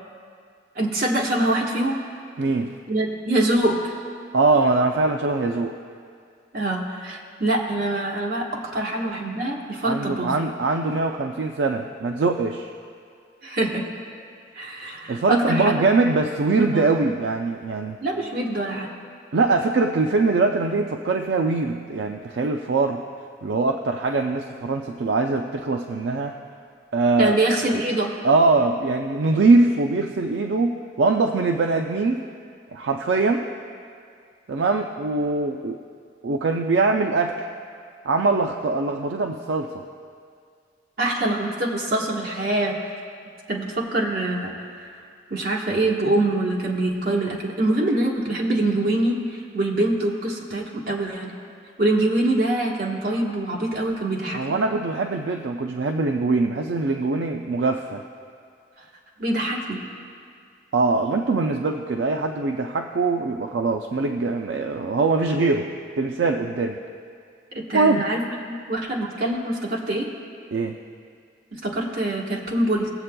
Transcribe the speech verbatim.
انت تصدق شبه واحد فيهم؟ مين؟ يزوق. اه انا فعلا شبه يزوق. اه لا انا انا بقى اكتر حاجه بحبها الفته عنده الرز. عن... عنده مية وخمسين سنة ما تزقش. الفار اكتر الطباخ حاجه. جامد بس ويرد قوي يعني يعني لا مش ويرد ولا حاجه. لا فكرة الفيلم دلوقتي لما تيجي تفكري فيها ويرد، يعني تخيل الفار اللي هو أكتر حاجة الناس في فرنسا بتبقى عايزة تخلص منها. كان آه, بيغسل ايده. آه يعني نظيف وبيغسل إيده وأنضف من البني آدمين حرفيا. تمام و... و- وكان بيعمل أكل، عمل لخط- لخبطتها بالصلصة. احلى لخبطه بالصلصه في الحياه. كانت بتفكر آه، مش عارفه ايه بامه اللي كان بيقيم الاكل. المهم ان انا كنت بحب الانجويني والبنت والقصه بتاعتهم قوي يعني. والانجويني ده كان طيب وعبيط قوي، كان هو بيضحكني. أنا كنت بحب البيت ما كنتش بحب الإنجويني، بحس إن الإنجويني مغفل. بيضحكني. اه ما انتوا بالنسبه لكم كده اي حد بيضحكوا يبقى خلاص ملك جم... هو مفيش غيره، تمثال قدامك. انت عارف واحنا بنتكلم افتكرت ايه؟ ايه؟ افتكرت كرتون بولت.